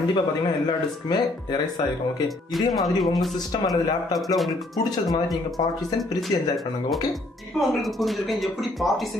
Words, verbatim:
கண்டிப்பா பாத்தீங்கன்னா எல்லா டிஸ்க்குமே எரேஸ் ஆயிரும். ஓகே, இதே மாதிரி உங்க சிஸ்டம் அல்லது லேப்டாப்ல உங்களுக்கு பிடிச்சது மாதிரி நீங்க பார்ட்டிஷன் பிரிச்சு என்ஜாய் பண்ணுங்க. ஓகே, இப்போ உங்களுக்கு புரிஞ்சிருக்கேன் எப்படி பார்ட்டிஷன்